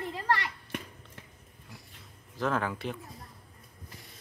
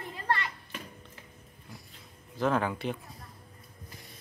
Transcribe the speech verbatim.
Rất là đáng tiếc.